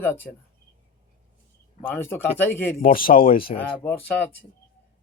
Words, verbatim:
যাচ্ছে না, মানুষ তো কাঁচাই খেয়ে দিচ্ছে। বর্ষাও এসে গেছে, হ্যাঁ বর্ষা আছে,